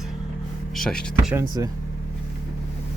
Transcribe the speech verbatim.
sześć tysięcy.